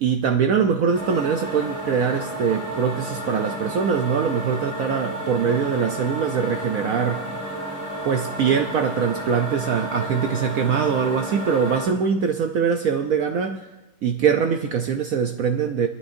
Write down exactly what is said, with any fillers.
Y también a lo mejor de esta manera se pueden crear este, prótesis para las personas, ¿no? A lo mejor tratar a- por medio de las células de regenerar pues piel para trasplantes a, a gente que se ha quemado o algo así, pero va a ser muy interesante ver hacia dónde gana y qué ramificaciones se desprenden de